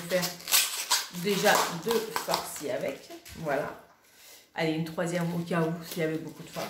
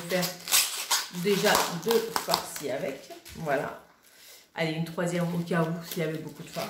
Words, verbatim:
faire déjà deux farcis avec. Voilà. Allez, une troisième au cas où, s'il y avait beaucoup de farce.